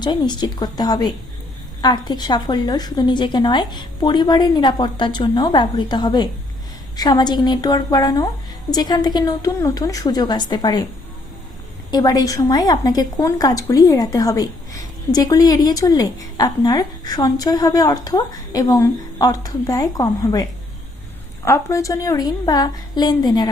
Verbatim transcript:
নিশ্চিত করতে হবে। আর্থিক সাফল্য শুধু নিজেকে নয়, পরিবারের নিরাপত্তার জন্যও ব্যবহৃত হবে। সামাজিক নেটওয়ার্ক বাড়ানো, যেখান থেকে নতুন নতুন সুযোগ আসতে পারে। এবার এই সময় আপনাকে কোন কাজগুলি এড়াতে হবে, যেগুলি এড়িয়ে চললে আপনার সঞ্চয় হবে অর্থ এবং অর্থ ব্যয় কম হবে। অপ্রয়োজনীয় ঋণ বা লেনদেনের